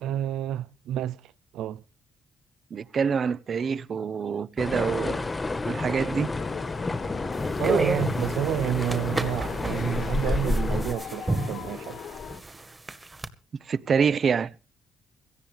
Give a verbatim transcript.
آه مثلا. اه. بيتكلم عن التاريخ وكده و... والحاجات دي. اه اه بس انا يعني ما يعني بحب علم الموضوع مش اكتر من اي حاجه. في التاريخ يعني.